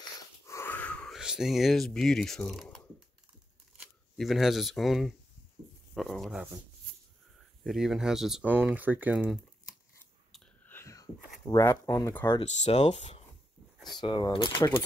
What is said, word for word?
This thing is beautiful. Even has its own. Uh oh, what happened? It even has its own freaking wrap on the card itself. So uh, let's check what's